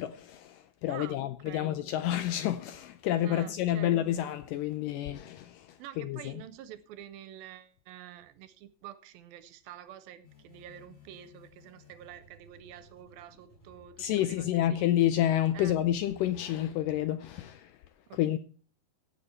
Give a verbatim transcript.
Però Ah, vediamo, vediamo se okay. ce la faccio, che la Eh, preparazione è bella certo. pesante, quindi No, che quindi poi sì. non so se pure nel, eh, nel kickboxing ci sta la cosa che devi avere un peso, perché sennò stai con la categoria sopra, sotto, tutte Sì, quelle sì, sì, cose anche lì. lì c'è un peso va Eh, di cinque in cinque, credo. ok. Quindi